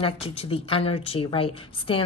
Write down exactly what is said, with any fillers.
connected to the energy, right? Stand